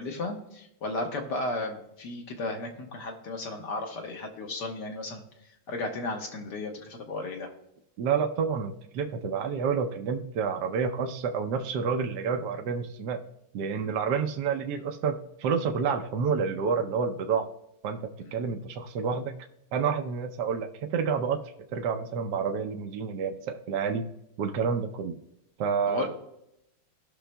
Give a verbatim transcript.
مختلفة، والّا أركب بقى في كده هناك ممكن حد مثلًا أعرف ألاقي حد يوصّلني يعني مثلًا أرجع تاني على إسكندرية وتكلفة تبقى قليلة؟ لا لا طبعا التكلفة هتبقى عالية أوي لو كلمت عربية خاصة أو نفس الراجل اللي جابك بعربية نص نقل، لأن العربية نص نقل دي أصلا فلوسها كلها على الحمولة اللي ورا اللي هو البضاعة، فأنت بتتكلم أنت شخص لوحدك. أنا واحد من الناس هقول لك يا ترجع بقطر يا ترجع مثلا بعربية ليموزين اللي هي السقف العالي والكلام ده كله. ف ما هو